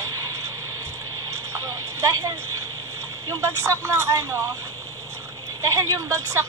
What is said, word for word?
Oh, dahil yung bagsak ng ano, dahil yung bagsak